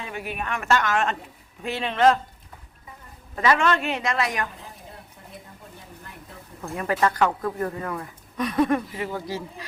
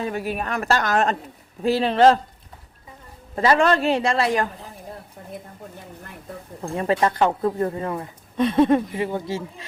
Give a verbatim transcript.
ไปกินกันไปตักเอาพี่หนึ่งเลยไปตักรถกินตักอะไรอยู่ผมยังไปตักเข่าคึบอยู่พี่น้องเลยนึกว่ากิน